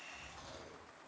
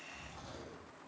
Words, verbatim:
(no speech)